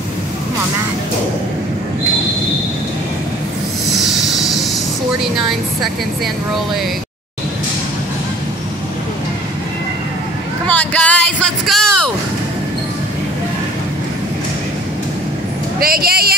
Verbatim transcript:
Come on, Matt. forty-nine seconds in rolling. Come on, guys, let's go. Yeah, yeah, yeah.